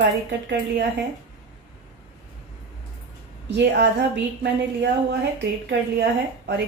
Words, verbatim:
बारीक कट कर लिया है। ये आधा बीट मैंने लिया हुआ है, ग्रेट कर लिया है और एक